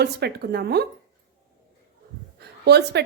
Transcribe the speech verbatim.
Holes పెట్టుకుందాము. Holes పెట్టు